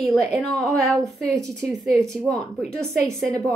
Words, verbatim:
N R L thirty-two thirty-one, but it does say Cinnabon